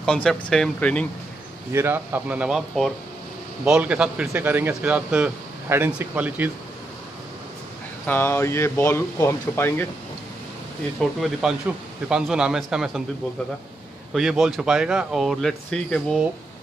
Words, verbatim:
Concept same training ये रहा अपना नवाब, और बॉल के साथ फिर से करेंगे इसके साथ हाइड एंड सीक वाली चीज़। हाँ, ये बॉल को हम छुपाएंगे, ये छोटू है दीपांशु, दीपांशु नाम है इसका, मैं संदीप बोलता था। तो ये बॉल छुपाएगा और लेट्स सी कि वो